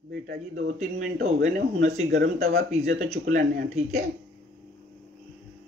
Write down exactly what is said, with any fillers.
बेटा जी दो तीन मिनट हो गए ने, हुण असीं गरम तवा पीज़े तो चुक लैने आ, ठीक है।